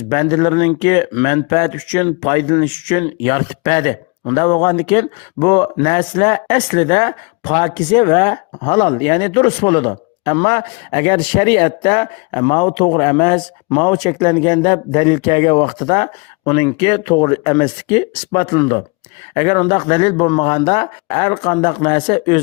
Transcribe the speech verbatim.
bandalarininki manfaat uchun, foydalanish uchun yaratib berdi. Unda bo'lgandan bu narsalar aslida pokiza va halol, ya'ni durust bo'ladi. Ammo agar shariatda mau to'g'ri emas, mau cheklangan deb dalil kelgan vaqtida uningki to'g'ri emasligi isbotlandi. Agar undaq dalil bo'lmaganda har qanday narsa o'z